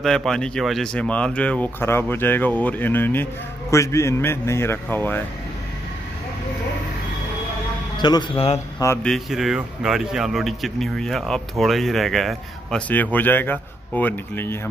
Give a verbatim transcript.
है पानी की वजह से माल जो है वो ख़राब हो जाएगा और इन्होंने कुछ भी इनमें नहीं रखा हुआ है। चलो फिलहाल आप देख ही रहे हो गाड़ी की अनलोडिंग कितनी हुई है, अब थोड़ा ही रह गया है, बस ये हो जाएगा और निकलेंगे हम।